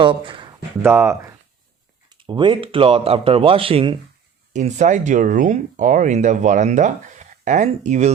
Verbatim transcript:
the wet cloth after washing inside your room or in the veranda, and you will